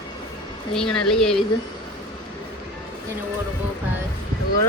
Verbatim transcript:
રીંગણા લઈ આવી છું એને ઓરો બહુ ભાવે ઓરો